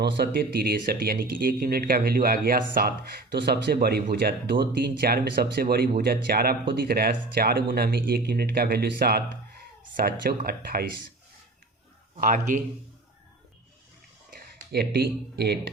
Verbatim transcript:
नौ सत्य तिरसठ यानी कि एक यूनिट का वैल्यू आ गया सात। तो सबसे बड़ी भुजा दो तीन चार में सबसे बड़ी भुजा चार आपको दिख रहा है, चार गुना में एक यूनिट का वैल्यू सात, सात चौक अट्ठाईस। आगे एट्टी एट